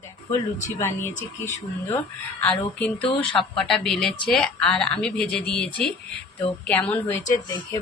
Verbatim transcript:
দেখো লুচি বানিয়েছি কি সুন্দর, আর ও কিন্তু সবকটা বেলেছে আর আমি ভেজে দিয়েছি। তো কেমন হয়েছে দেখে